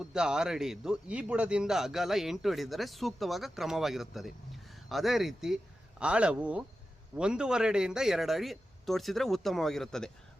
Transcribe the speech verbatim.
ಉದ್ದ ಆರು ಅಡಿ ಇದ್ದು ಈ ಬುಡದಿಂದ ಅಗಲ ಎಂಟು ಅಡಿ ಇದ್ದರೆ ಸೂಕ್ತವಾದ ಕ್ರಮವಾಗಿರುತ್ತದೆ. ಅದೇ ರೀತಿ ಆಳವು ಒಂದೂವರೆ ಅಡಿಯಿಂದ ಎರಡು ಅಡಿ ತೋರಿಸಿದರೆ ಉತ್ತಮವಾಗಿರುತ್ತದೆ.